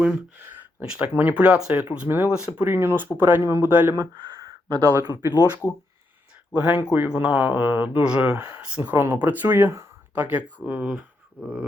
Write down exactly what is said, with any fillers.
Значить, так, маніпуляція тут змінилася порівняно з попередніми моделями. Ми дали тут підложку легеньку, і вона е, дуже синхронно працює, так як е,